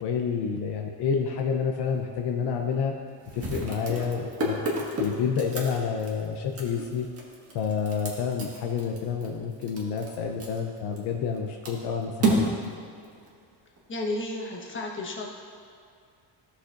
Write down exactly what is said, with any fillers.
وإيه ال يعني إيه الحاجة اللي أنا فعلًا محتاج إن أنا أعملها وتفرق معايا، وبيبدأ يبان على شكل جسمي. ففعلًا حاجة زي كده م ممكن إنها تساعدني فعلًا، فبجد يعني باشكرِك أوي على النصيحة دي. يعني هي هتنفعك إن شاء الله.